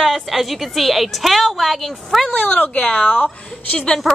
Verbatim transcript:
As you can see, a tail wagging, friendly little gal. She's been